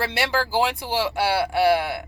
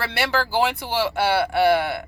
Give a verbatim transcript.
remember going to a, a, a